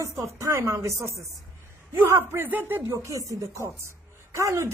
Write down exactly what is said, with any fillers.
of time and resources. You have presented your case in the court. Kanu